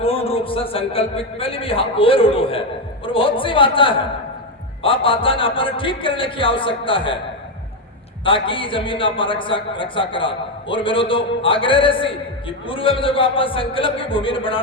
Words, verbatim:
पूर्ण रूप से संकल्पित पहले भी और उड़ो है और बहुत सी बातें है आ बातें अपन ठीक करने की आवश्यकता है ताकि जमीन पर रक्षा रक्षा करा। और मेरे तो आग्रह रहसी कि पूर्व में जो अपन संकल्प की भूमि बना